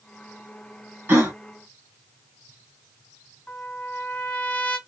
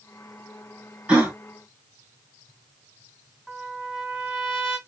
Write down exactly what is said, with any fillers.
(no speech)